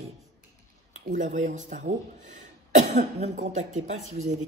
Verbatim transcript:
ou la voyance tarot. Ne me contactez pas si vous avez des